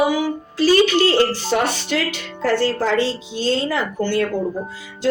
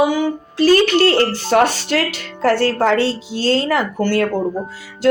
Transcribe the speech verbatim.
Completely exhausted, কাজেই বাড়ি গিয়েই না ঘুমিয়ে পড়বো।